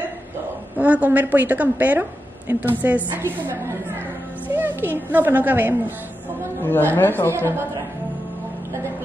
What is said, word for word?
Vamos a comer pollito campero. Entonces... Aquí comemos. Sí, aquí. No, pero no cabemos. ¿Y la mesa o qué?